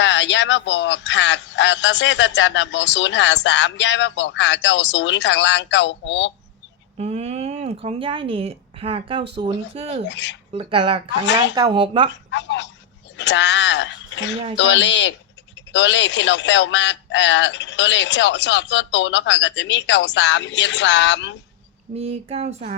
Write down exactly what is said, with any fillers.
ค่ะย้ายมาบอกหากอ่าตาเซตาจันน่ะบอกศูนย์ห้าสามย้ายมาบอกห้าเก้าศูนย์ข้างล่างเก้าหกอืมของย้ายนี่ห้าเก้าศูนย์คือกะละข้างล่างเก้าหกเนาะจ้าตัวเลขตัวเลขที่น้องแต้วมากเอ่อตัวเลขชอบชอบส่วนตัวเนาะค่ะก็จะมีเก้าสาม เจ็ดสามมีเก้าสาม